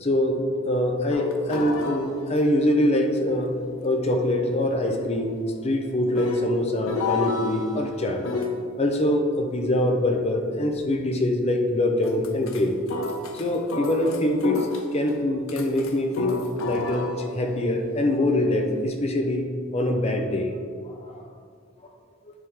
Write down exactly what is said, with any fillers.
So uh, I I I usually like uh, uh, chocolates or ice cream, street food like samosa, pani puri or chaat. Also a pizza or burger and sweet dishes like gulab jamun and cake. So even a few kids can can make me feel lighter, happier and more relaxed, especially on a bad day.